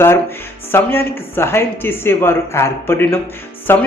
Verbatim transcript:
సమయానికి సహాయం చేసేవారు ఏర్పడిన సమయం